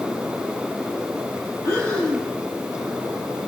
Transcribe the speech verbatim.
(no speech)